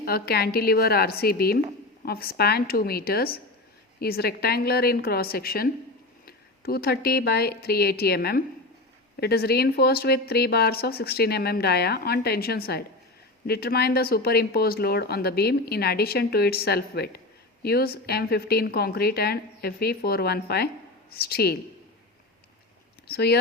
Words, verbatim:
A cantilever R C beam of span two meters is rectangular in cross section, two thirty by three eighty millimeters. It is reinforced with three bars of sixteen millimeter dia on tension side. Determine the superimposed load on the beam in addition to its self weight. Use M fifteen concrete and F E four fifteen steel. So here